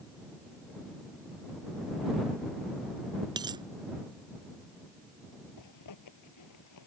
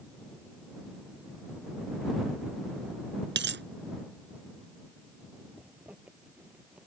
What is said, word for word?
(no speech)